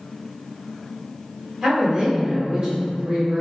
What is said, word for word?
How are they gonna know which of the three